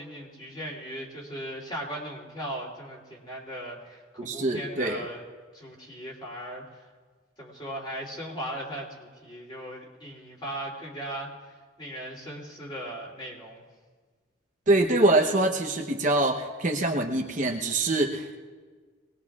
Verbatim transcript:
仅仅局限于就是下观众一票这么简单的不是，恐怖片对。的主题，反而怎么说还升华了它的主题，就引引发更加令人深思的内容。对，对我来说，其实比较偏向文艺片，只是